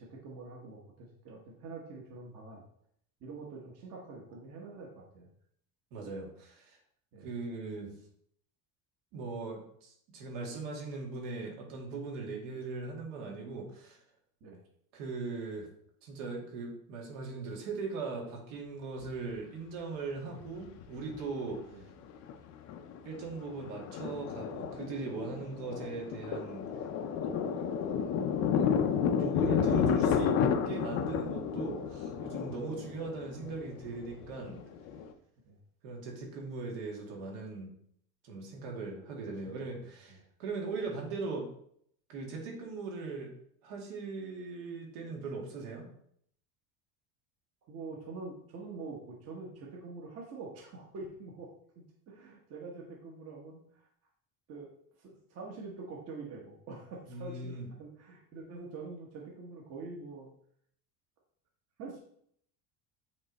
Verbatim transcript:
재택근무를 하고 뭐 못했을 때 어떤 페널티를 주는 방안 이런 것도 좀 심각하게 고민해봐야 될 것 같아요. 맞아요. 예. 그 뭐 지금 말씀하시는 분의 어떤 부분을 얘기를 하는 건 아니고 네. 그 진짜 그 말씀하시는 대로 세대가 바뀐 것을 인정을 하고 우리도 일정 부분 맞춰가고 그들이 원하는 것에 대한 요구를 들어줄 수 있게 만드는 것도 요즘 너무 중요하다는 생각이 드니까 그런 재택근무에 대해서도 많은 좀 생각을 하게 되네요. 그러면 그러면 오히려 반대로 그 재택근무를 하실 때는 별로 없으세요? 그거 저는 저는 뭐 저는 재택근무를 할 수가 없죠. 거의 뭐 제가 재택근무를 하면 그 사무실이 또 걱정이 되고 사무실 음. 그래서 저는 뭐 재택근무를 거의 뭐 할 수